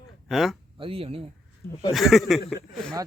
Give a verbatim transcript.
ਹਾਂ ਵਧੀਆ ਨਹੀਂ